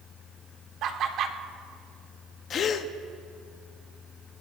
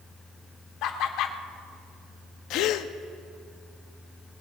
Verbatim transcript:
(no speech)